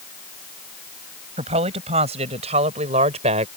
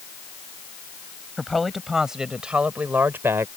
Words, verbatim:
Rapoli deposited a tolerably large bag